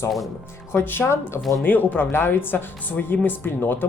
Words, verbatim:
Хоча вони управляються своїми спільнотами